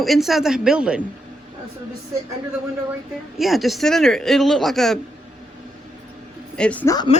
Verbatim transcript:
Inside the building. Oh, so just sit under the window right there? Yeah, just sit under it. It'll look like a... It's not much.